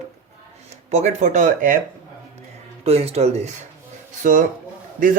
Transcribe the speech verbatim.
Pocket Photo app to install this. So these